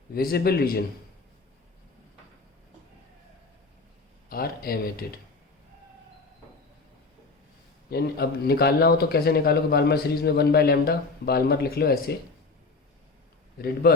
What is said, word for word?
visible region are emitted। यानी अब निकालना हो तो कैसे निकालोगे बाल्मर सीरीज में, वन बाय लैम्डा बाल्मर लिख लो ऐसे, रिडबर्ग